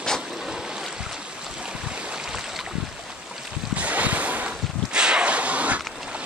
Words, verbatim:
(no speech)